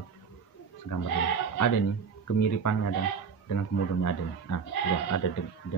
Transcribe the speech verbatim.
Gambarnya ada nih, kemiripannya ada dengan kemudiannya ada nih. Nah, sudah ada